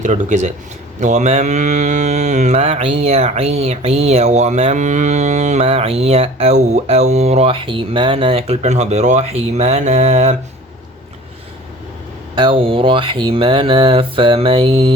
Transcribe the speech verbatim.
ভিতরে ঢুকে যায়। ওয়ামাম মাইয়া আইয়া ওয়ামাম মাইয়া আউ আউ রাহিমানা একলটন হবে রাহিমানা আউ রাহিমানা ফামাই